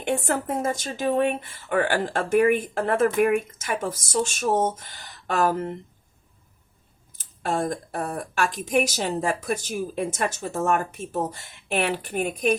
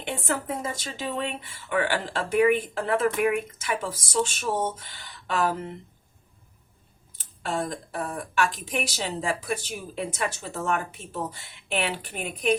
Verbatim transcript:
in something that you're doing, or an, a very another very type of social um, uh, uh, occupation that puts you in touch with a lot of people and communication.